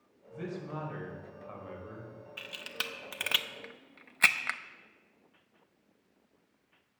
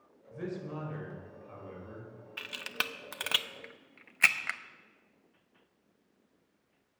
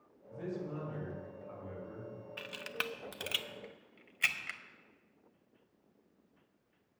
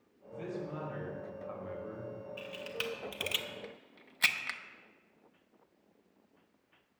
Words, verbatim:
This manner, however,